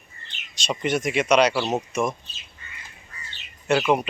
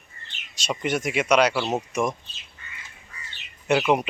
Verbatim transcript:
সব কিছু থেকে তারা এখন মুক্ত। এরকম